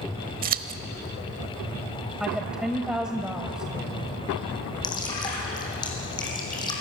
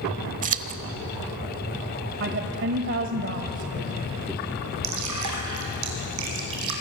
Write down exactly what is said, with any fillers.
I got ten thousand dollars.